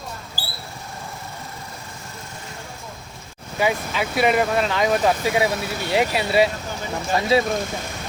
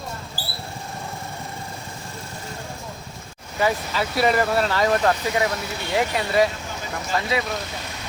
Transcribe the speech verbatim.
Guys actually ಹೇಳ್ಬೇಕು ಅಂದರೆ ನಾವಿವತ್ತು ಅರಸೀಕೆರೆ ಬಂದಿದ್ದೀವಿ. ಏಕೆಂದರೆ ನಮ್ಮ ಸಂಜಯ್ ಬ್ರೋ